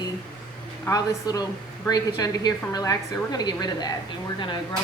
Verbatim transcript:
all this little breakage under here from relaxer. We're going to get rid of that, and we're going to grow